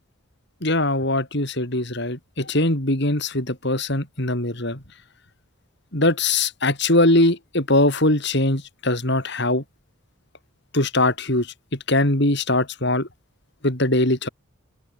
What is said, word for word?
Yeah, what you said is right. A change begins with the person in the mirror. That's actually a powerful change does not have to start huge. It can be start small with the daily choice.